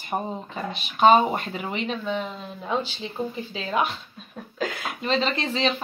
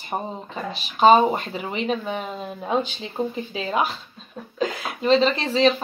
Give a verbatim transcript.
صحوا كنشقاو واحد الروينه ما نعاودش لكم كيف دايره الواد راه كيزير